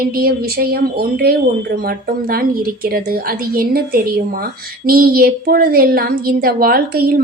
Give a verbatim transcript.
வேண்டிய விஷயம் ஒன்றே ஒன்று மட்டும்தான் இருக்கிறது. அது என்ன தெரியுமா? நீ எப்பொழுதெல்லாம் இந்த வாழ்க்கையில்